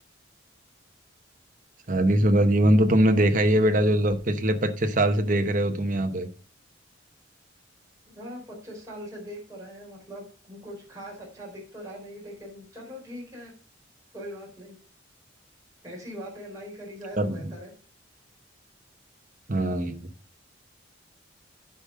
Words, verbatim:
शादीशुदा जीवन तो तुमने देखा ही है बेटा, जो जो पिछले पच्चीस साल से देख रहे हो तुम यहाँ पे। हाँ, पच्चीस साल से देख तो रहे हैं, मतलब कुछ खास अच्छा दिख तो रहा नहीं, लेकिन चलो ठीक है, कोई बात नहीं। ऐसी बातें ना ही करी जाए तो सब। बेहतर है। हाँ।